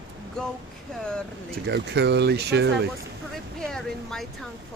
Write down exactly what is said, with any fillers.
go curly. To go curly, because Shirley. I was preparing my tongue for